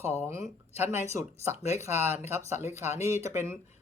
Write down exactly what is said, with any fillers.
ของชั้นในสุดสัตว์เลื้อยคลานนะครับสัตว์เลื้อยคลานนี่จะเป็น